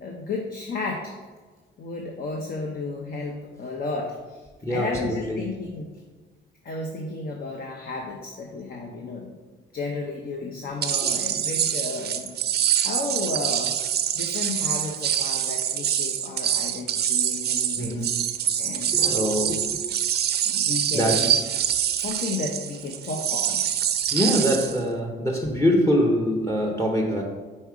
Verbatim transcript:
A good chat would also do help a lot. Yeah, And I was just absolutely. thinking, I was thinking about our habits that we have, you know, generally during summer and winter, and how uh, different habits of ours actually shape our identity in many ways, Hmm. and how So we can, that something that we can talk on. yeah, that's uh, that's a beautiful uh, topic. Uh,